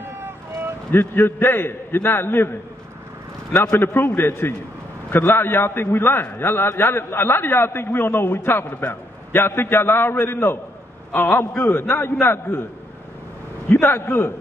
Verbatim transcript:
You're, you're dead. You're not living. And I'm finna prove that to you. Because a lot of y'all think we lying. Y'all, y'all, a lot of y'all think we don't know what we talking about. Y'all think y'all already know. Oh, I'm good. Nah, you're not good. You're not good.